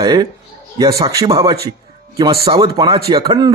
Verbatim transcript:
आहे या साक्षीभावाची किंवा सावधपणाची अखंड